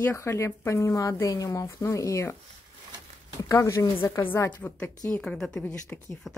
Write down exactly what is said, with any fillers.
ехали помимо дениумов. Ну и как же не заказать вот такие, когда ты видишь такие фотографии.